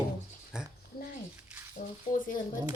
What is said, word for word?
ฮะนายเออปูสิเอิ้นเพิ่น